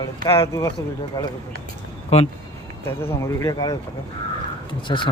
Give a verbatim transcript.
काय तू कसं व्हिडिओ काढत होता? कोण त्याच्या समोर व्हिडिओ काढत होता का?